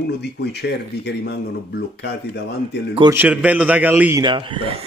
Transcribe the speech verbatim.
Uno di quei cervi che rimangono bloccati davanti alle luci. Col cervello da gallina. Bravo.